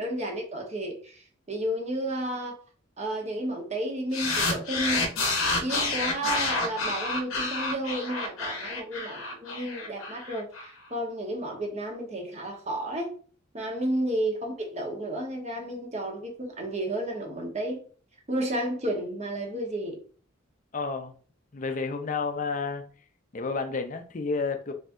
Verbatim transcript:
Đơn giản nhất có thể, ví dụ như uh, uh, những cái món Tây thì mình chỉ có cần chiên qua là bỏ vào một trong dầu mình đã có một đẹp mắt rồi. Còn những cái món Việt Nam mình thấy khá là khó đấy, mà mình thì không biết nấu nữa nên ra mình chọn cái phương án dễ hơn là nấu món Tây, vừa sang chảnh mà lại vừa dễ. Ờ, về về hôm nào mà nếu mà bạn rảnh á thì uh,